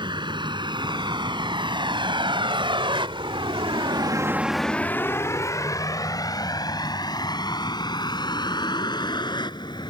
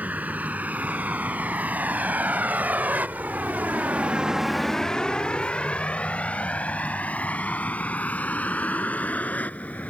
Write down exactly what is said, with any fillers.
(no speech)